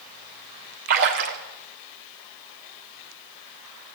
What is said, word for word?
(no speech)